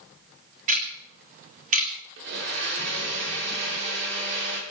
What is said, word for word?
(no speech)